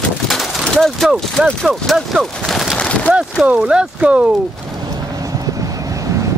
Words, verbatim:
Let's go, let's go, let's go, let's go, let's go.